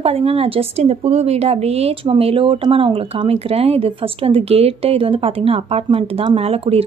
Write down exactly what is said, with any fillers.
பார்த்தீங்கன்னா நான் ஜஸ்ட் இந்த புது வீடு அப்படியே சும்மா மேலோட்டமாக நான் உங்களுக்கு காமிக்கிறேன். இது ஃபர்ஸ்ட் வந்து கேட்டு. இது வந்து பார்த்தீங்கன்னா அப்பார்ட்மெண்ட் தான், மேலே கூடி